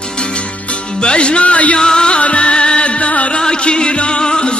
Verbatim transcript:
Bejna yâre dara kiraz